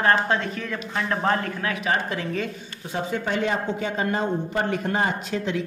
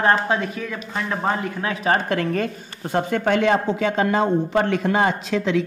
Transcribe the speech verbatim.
आपका देखिए जब खंड बार लिखना स्टार्ट करेंगे तो सबसे पहले आपको क्या करना है, ऊपर लिखना अच्छे तरीके